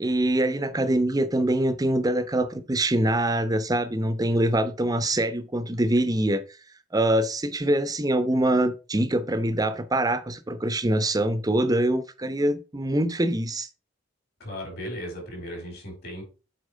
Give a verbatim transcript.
E ali na academia também eu tenho dado aquela procrastinada, sabe, não tenho levado tão a sério quanto deveria. Hã, se tiver, assim, alguma dica pra me dar pra parar com essa procrastinação toda, eu ficaria muito feliz. Claro, beleza. Primeiro a gente tem